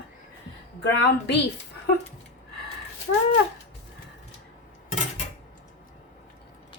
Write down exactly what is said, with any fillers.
ground beef. ah.